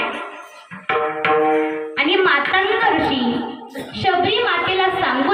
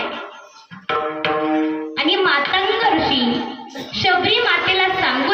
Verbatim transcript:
आणि मातंग ऋषी शबरी मातेला सांगून